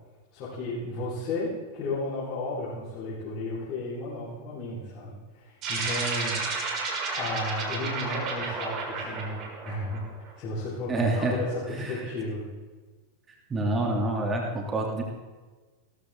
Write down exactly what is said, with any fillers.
Só que você criou uma nova obra com sua leitura e eu criei uma nova com a minha, sabe? Então, a, ele não é tão fácil assim, se você for pensar por essa perspectiva. Não, não, é, concordo de